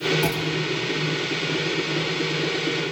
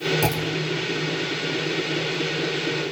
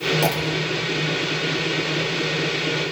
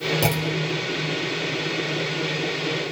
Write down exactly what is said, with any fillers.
(no speech)